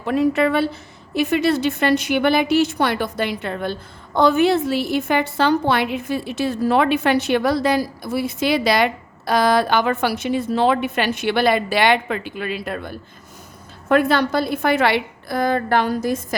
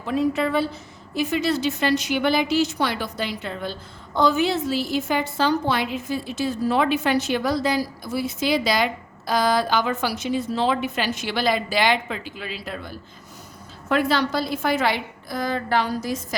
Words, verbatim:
open interval if it is differentiable at each point of the interval. Obviously, if at some point if it is not differentiable, then we say that uh, our function is not differentiable at that particular interval. For example, if I write uh, down this